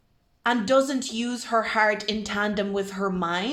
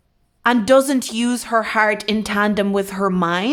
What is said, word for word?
and doesn't use her heart in tandem with her mind.